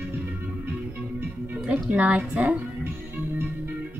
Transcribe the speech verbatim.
bit lighter.